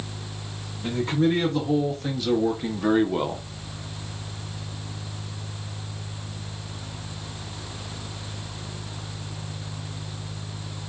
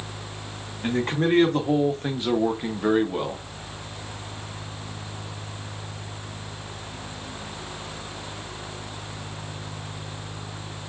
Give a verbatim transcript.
In the Committee of the Whole, things are working very well.